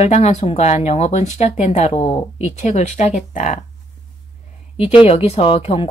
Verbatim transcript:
절당한 순간 영업은 시작된다로 이 책을 시작했다. 이제 여기서 경고